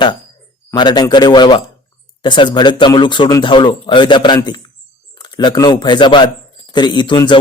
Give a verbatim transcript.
हट्टा मराठ्यांकडे वळवा. तसाच भडकता मुलूक सोडून धावलो अयोध्या प्रांती. लखनौ, फैजाबाद तरी इथून जवळ